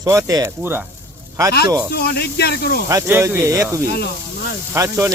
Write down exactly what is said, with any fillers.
સોતેર પૂરા સાતસો અગિયાર કરો સાતસો એકવીસ સાતસો